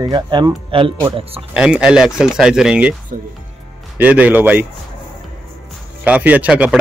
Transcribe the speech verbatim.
M L और axle M L XL size रहेंगे। ये देख लो भाई, काफी अच्छा कपड़ा